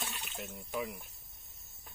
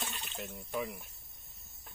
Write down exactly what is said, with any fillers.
เป็นต้น